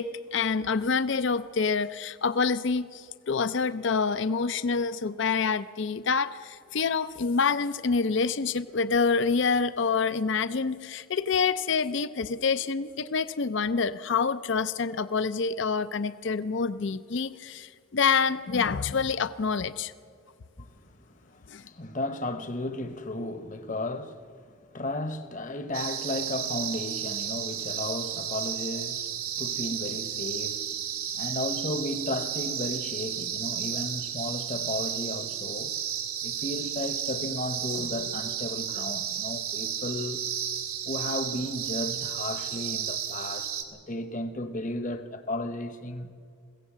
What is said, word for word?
an advantage of their a policy to assert the emotional superiority. That fear of imbalance in a relationship, whether real or imagined, it creates a deep hesitation. It makes me wonder how trust and apology are connected more deeply than we actually acknowledge. That's absolutely true because trust uh, it acts like a foundation, you know, which allows apologists to feel very safe and also be trusted very shaky. You know, even smallest apology also it feels like stepping onto that unstable ground. You know, people who have been judged harshly in the past they tend to believe that apologizing